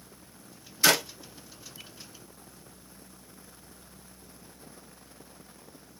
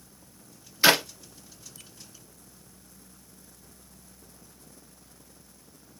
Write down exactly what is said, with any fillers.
(no speech)